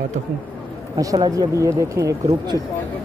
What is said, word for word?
आता हूँ माशाल्लाह जी। अभी ये देखें एक रुक चुका